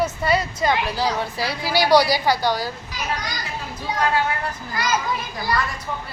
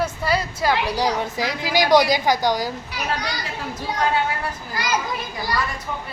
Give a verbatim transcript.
થાય જ છે આપણે દર વર્ષે અહીંથી નહીં બહુ દેખાતા હોય એમ.